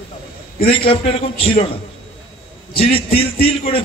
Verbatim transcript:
কিন্তু এই ক্লাবটা এরকম ছিল না। যিনি তিল তিল করে